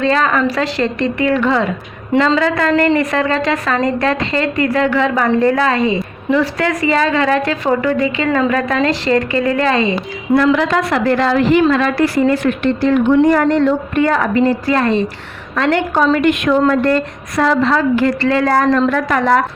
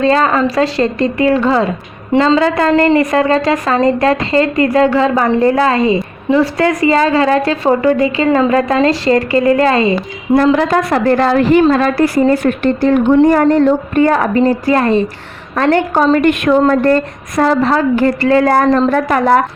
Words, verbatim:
सूर्या आमचं शेतीतील घर. नम्रताने निसर्गाच्या सानिध्यात हे तिचं घर बांधलेलं आहे. नुसतेच या घराचे फोटो देखील नम्रताने शेअर केलेले आहे. नम्रता सभेराव ही मराठी सिनेसृष्टीतील गुणी आणि लोकप्रिय अभिनेत्री आहे. अनेक कॉमेडी शोमध्ये सहभाग घेतलेल्या नम्रताला